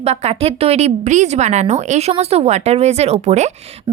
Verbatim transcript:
বা কাঠের তৈরি ব্রিজ বানানো এই সমস্ত ওয়াটারওয়েজের ওপরে